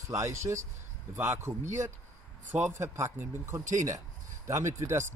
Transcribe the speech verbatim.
Fleisches vakuumiert vorm Verpacken in den Container. Damit wird das